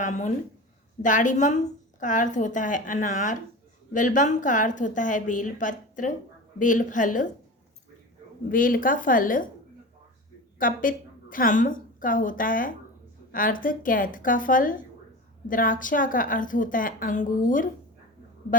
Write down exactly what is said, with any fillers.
जामुन। दाड़िमम का अर्थ होता है अनार। बिल्बम का अर्थ होता है बेलपत्र, बेलफल, बेल का फल। कपित्थम का होता है अर्थ कैथ का फल। द्राक्षा का अर्थ होता है अंगूर।